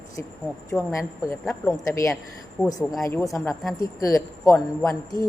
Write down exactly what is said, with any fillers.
สิบหกช่วงนั้นเปิดรับลงทะเบียนผู้สูงอายุสำหรับท่านที่เกิดก่อนวันที่